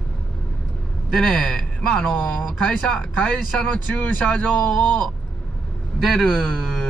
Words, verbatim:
でね、まあ、あの、会社、会社の駐車場を出る